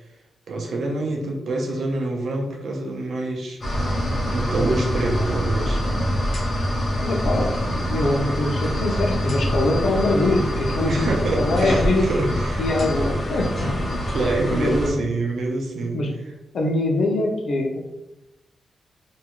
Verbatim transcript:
Pá, se calhar não ia tanto para essa zona no verão por causa do mais do calor extremo, talvez. Epá, eu vou ser sincero, mas calor não é muito, porque aquilo lá é frio e água. É, mesmo assim, mesmo assim. Mas a minha ideia é que é